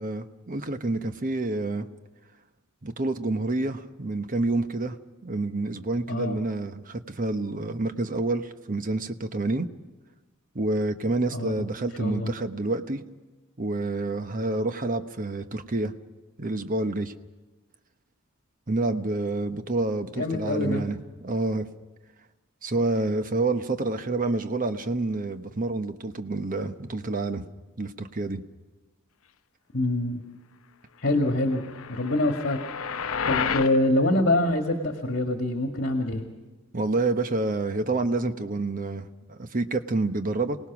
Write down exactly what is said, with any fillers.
آه، قلت لك إن كان في آه، بطولة جمهورية من كام يوم كده، من أسبوعين كده، اللي اه. أنا خدت فيها المركز أول في ميزان ستة وثمانين. وكمان يا اسطى اه، ما دخلت شاء الله. المنتخب دلوقتي، وهروح ألعب في تركيا الأسبوع الجاي. هنلعب آه، بطولة بطولة جامد قوي العالم يعني. ده. اه. سواء فهو الفترة الأخيرة بقى مشغول علشان آه، بتمرن لبطولة بطولة العالم اللي في تركيا دي. مم. حلو حلو، ربنا يوفقك. طب آه، لو انا بقى عايز ابدا في الرياضه دي ممكن اعمل ايه؟ والله يا باشا، هي طبعا لازم تكون آه، في كابتن بيدربك،